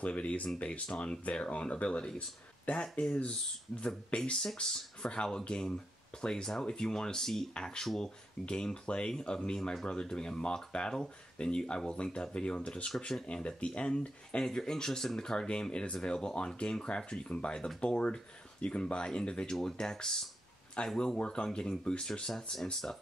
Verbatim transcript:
proclivities and based on their own abilities. That is the basics for how a game plays out. If you want to see actual gameplay of me and my brother doing a mock battle, then you, I will link that video in the description and at the end. And if you're interested in the card game, it is available on GameCrafter. You can buy the board, you can buy individual decks. I will work on getting booster sets and stuff